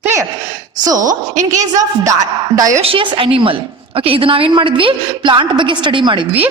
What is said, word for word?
Clear? So in case of dioecious animal, okay, ಇದು ನಾವೇನ್ ಮಾಡಿದ್ವಿ, ಪ್ಲಾಂಟ್ ಬಗ್ಗೆ ಸ್ಟಡಿ ಮಾಡಿದ್ವಿ.